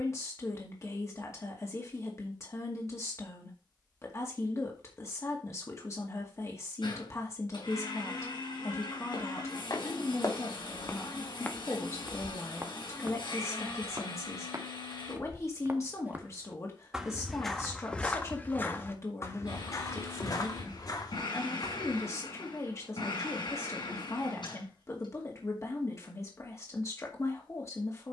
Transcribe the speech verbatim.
The prince stood and gazed at her as if he had been turned into stone, but as he looked, the sadness which was on her face seemed to pass into his heart, and he cried out, even more deep than crying. He paused for a while to collect his scattered senses, but when he seemed somewhat restored, the stag struck such a blow on the door in the rock that it flew open, and I flew into such a rage that I drew a pistol and fired at him, but the bullet rebounded from his breast and struck my horse in the forehead.